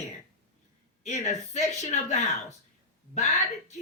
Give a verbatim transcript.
in a section of the house by the